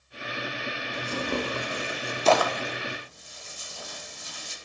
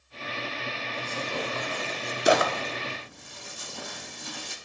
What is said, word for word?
(no speech)